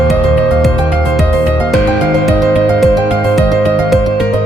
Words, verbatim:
(no speech)